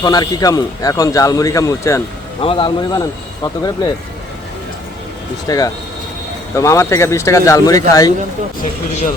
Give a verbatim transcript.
এখন আর কি খামু, এখন জালমুড়ি খামু বুঝছেন। মামা জালমুড়ি বানান কত করে প্লেট? বিশ টাকা। তো মামার থেকে বিশ টাকা জালমুড়ি খাই।